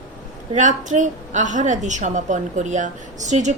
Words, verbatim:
রাত্রে আহারাদি সমাপন করিয়া শ্রীযুক্ত